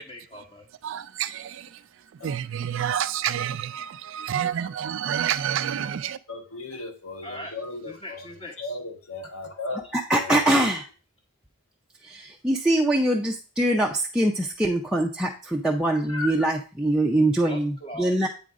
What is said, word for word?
Baby, I'll stay. Heaven can wait. So beautiful. All right. Who's next? Who's next? You see, when you're just doing up skin to skin contact with the one you like, you're enjoying. You're not